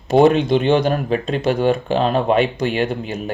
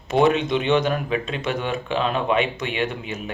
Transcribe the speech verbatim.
போரில் துரியோதனன் வெற்றி பெறுவதற்கான வாய்ப்பு ஏதும் இல்லை.